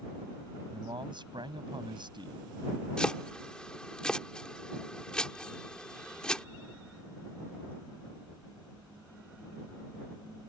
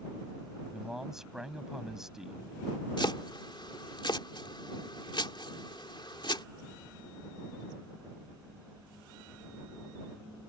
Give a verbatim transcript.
Milon sprang upon his steed.